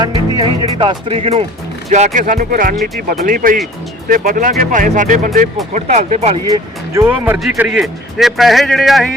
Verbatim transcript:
ਰਣਨੀਤੀ ਅਸੀਂ ਜਿਹੜੀ ਦਸ ਤਰੀਕ ਨੂੰ ਜਾ ਕੇ ਸਾਨੂੰ ਕੋਈ ਰਣਨੀਤੀ ਬਦਲਣੀ ਪਈ ਤੇ ਬਦਲਾਂਗੇ, ਭਾਵੇਂ ਸਾਡੇ ਬੰਦੇ ਭੁੱਖ ਹੜਤਾਲ ਤੇ ਭਾਲੀਏ, ਜੋ ਮਰਜ਼ੀ ਕਰੀਏ। ਇਹ ਪੈਸੇ ਜਿਹੜੇ ਆ ਅਸੀਂ